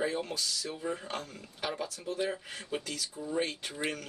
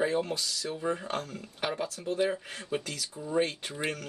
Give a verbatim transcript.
gray, almost silver um, Autobot symbol there, with these great rims